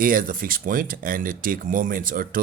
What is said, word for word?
A as the fixed point and take moments or